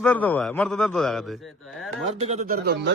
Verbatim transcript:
दर्द हुआ है, मर्द दर्द हो जाएगा। मर्द का तो दर्द होता है।